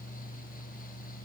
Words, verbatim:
(no speech)